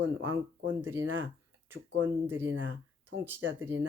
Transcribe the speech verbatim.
왕권들이나 주권들이나 통치자들이나